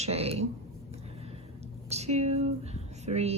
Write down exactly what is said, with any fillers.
crochet, two, three,